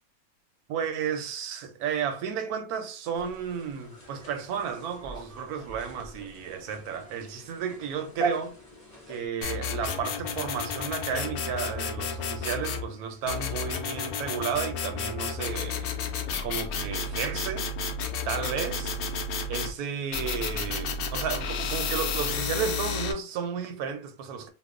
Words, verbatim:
Pues eh, a fin de cuentas son pues personas, ¿no? Con sus propios problemas y etcétera. El chiste es de que yo creo que la parte de formación académica de los oficiales pues no está muy bien regulada y también no se como que ejerce tal vez ese, o sea, como que los, los oficiales de Estados Unidos son muy diferentes pues a los